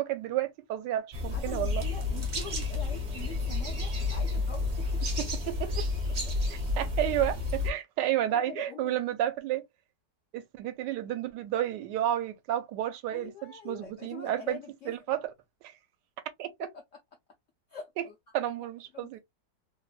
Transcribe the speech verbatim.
كانت دلوقتي فظيعة مش ممكنة والله. ايوه ايوه ده حقيقي. ولما مش عارفه تلاقي السنتين اللي قدام دول بيبداوا يقعوا يطلعوا كبار شويه لسه مش مظبوطين، عارفه انت الفتره. تنمر مش فظيع.